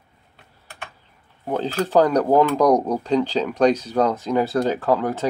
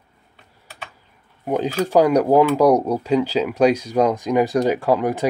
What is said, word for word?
What you should find that one bolt will pinch it in place as well, so, you know, so that it can't rotate.